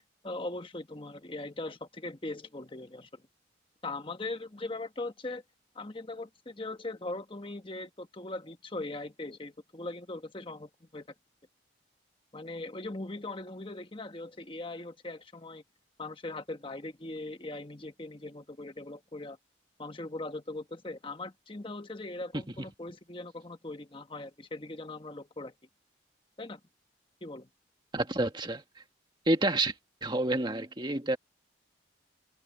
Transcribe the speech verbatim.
আহ, অবশ্যই তোমার এআইটা সব থেকে বেস্ট বলতে গেলে আসলে। তা আমাদের যে ব্যাপারটা হচ্ছে, আমি চিন্তা করতেছি যে হচ্ছে ধরো তুমি যে তথ্যগুলা দিচ্ছ এআই তে, সেই তথ্যগুলা কিন্তু ওর কাছে সংরক্ষণ হয়ে থাকতেছে। মানে ওই যে মুভিতে, অনেক মুভিতে দেখি না যে হচ্ছে এআই হচ্ছে এক সময় মানুষের হাতের বাইরে গিয়ে এআই নিজেকে নিজের মতো করে ডেভেলপ করে মানুষের উপর রাজত্ব করতেছে। আমার চিন্তা হচ্ছে যে এরকম কোনো পরিস্থিতি যেন কখনো তৈরি না হয় আর কি, সেদিকে যেন আমরা লক্ষ্য রাখি, তাই না? কি বলো? আচ্ছা আচ্ছা, এটা আসলে হবে না আর কি, এটা